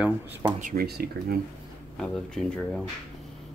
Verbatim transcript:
Sponsor me, Seagram. I love ginger ale.